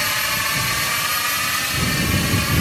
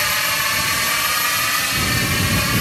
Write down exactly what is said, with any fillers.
(no speech)